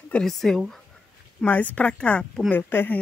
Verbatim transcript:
Cresceu mais pra cá, pro meu terreno.